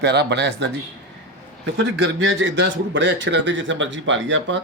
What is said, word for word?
ਪਿਆਰਾ ਬਣਿਆ ਇਸ ਦਾ ਜੀ। ਦੇਖੋ ਜੀ ਗਰਮੀਆਂ 'ਚ ਇੱਦਾਂ ਸੂਟ ਬੜੇ ਅੱਛੇ ਲੱਗਦੇ, ਜਿੱਥੇ ਮਰਜ਼ੀ ਪਾ ਲਈਏ ਆਪਾਂ।